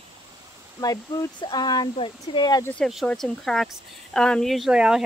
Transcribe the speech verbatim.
my boots on, but today I just have shorts and Crocs. Um, usually I'll have